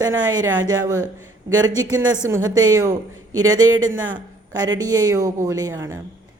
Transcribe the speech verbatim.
ശക്തനായ രാജാവ് ഗർജിക്കുന്ന സിംഹത്തെയോ ഇരതേടുന്ന കരടിയെയോ പോലെയാണ്.